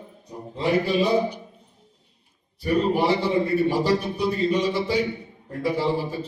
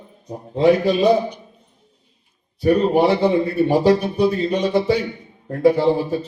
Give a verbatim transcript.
రాయికల్లా చెరువు వానకాలం నీటి మద్దతు చూపుతుంది, ఇళ్ళకి వస్తాయి, ఎండాకాలం వస్తే